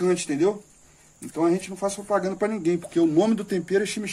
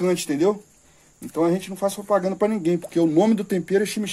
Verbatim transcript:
entendeu? Então a gente não faz propaganda pra ninguém, porque o nome do tempero é chimichurri.